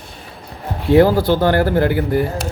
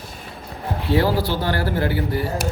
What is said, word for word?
ఏముందో చూద్దామని కదా మీరు అడిగింది.